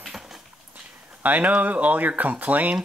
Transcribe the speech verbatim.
I know all your complaints